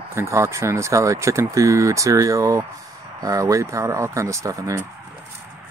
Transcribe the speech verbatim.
concoction. It's got like chicken food, cereal, uh, whey powder, all kinds of stuff in there.